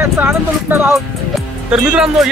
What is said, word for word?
आनंद लुटणार आहोत. तर मित्रांनो